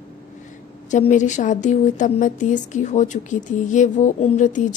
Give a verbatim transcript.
जब मेरी शादी हुई तब मैं तीस की हो चुकी थी। ये वो उम्र थी